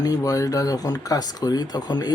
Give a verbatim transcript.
আমি বয়সটা যখন কাজ করি তখন